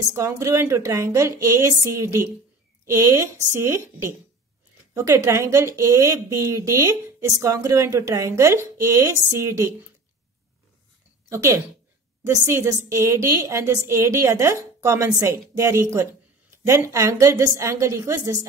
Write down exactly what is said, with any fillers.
is congruent to triangle A C D. A C D. Okay, triangle A B D is congruent to triangle A C D. Okay, this see this A D and this A D are the common side. They are equal. Then angle, this angle equals this